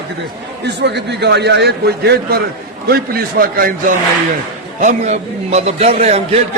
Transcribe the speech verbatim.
इस वक्त भी गाड़ियां है, कोई गेट पर कोई पुलिस का इंतजाम नहीं है। हम मतलब डर रहे, हम गेट